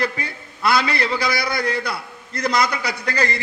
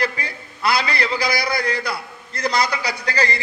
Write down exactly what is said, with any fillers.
చెప్పి హామీ ఇవ్వగలగరా లేదా, ఇది మాత్రం ఖచ్చితంగా ఈ